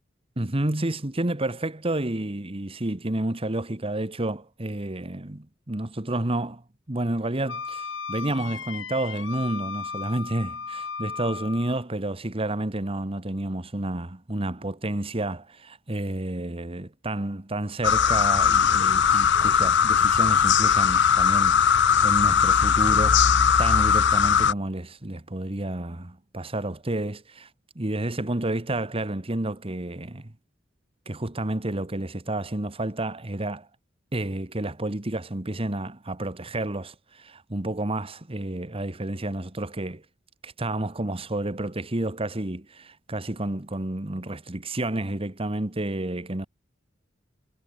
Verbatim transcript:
Ujú, sí, se entiende perfecto y, y sí, tiene mucha lógica. De hecho, eh, nosotros no, bueno, en realidad veníamos desconectados del mundo, no solamente de Estados Unidos, pero sí claramente no, no teníamos una, una potencia eh, tan, tan cerca y, y- y cuyas decisiones influyan también en nuestro futuro tan directamente como les, les podría pasar a ustedes. Y desde ese punto de vista, claro, entiendo que, que justamente lo que les estaba haciendo falta era eh, que las políticas empiecen a, a protegerlos un poco más, eh, a diferencia de nosotros que, que estábamos como sobreprotegidos, casi, casi con, con restricciones directamente que